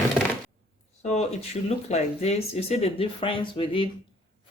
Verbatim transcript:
So it should look like this. You see the difference with it